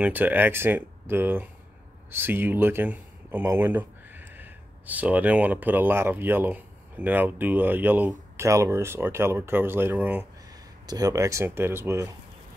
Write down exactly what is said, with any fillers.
to accent the see you looking on my window, so I didn't want to put a lot of yellow, and then I'll do uh, yellow calipers or caliper covers later on to help accent that as well.